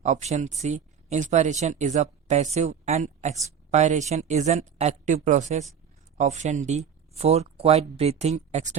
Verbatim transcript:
Option C. Inspiration is a passive and expiration is an active process. Option D. four. Quiet breathing external